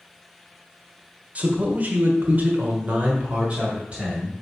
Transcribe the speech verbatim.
Suppose you had put it on nine parts out of ten,